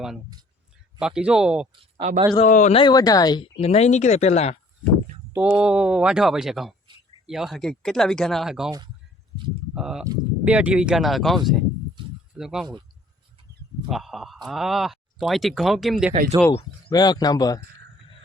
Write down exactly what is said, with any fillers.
બાકી જો આ બાજરો નહીં વઢાય ને નહીં નીકળે પહેલાં તો વાઢવા પડશે ઘઉં. એ કેટલા વીઘાના ઘઉં? બે અઢી વીઘાના ઘઉં છે તો ઘઉં. હા હા હા તો અહીંથી ઘઉં કેમ દેખાય જોઉં. એક નંબર